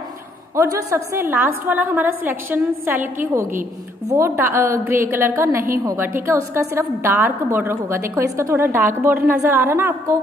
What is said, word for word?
और जो सबसे लास्ट वाला हमारा सिलेक्शन सेल की होगी वो ग्रे कलर का नहीं होगा, ठीक है, उसका सिर्फ डार्क बॉर्डर होगा। देखो इसका थोड़ा डार्क बॉर्डर नजर आ रहा है ना आपको,